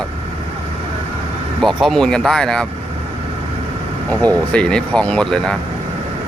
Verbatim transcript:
บอกข้อมูลกันได้นะครับโอ้โหสีนี่พองหมดเลยนะ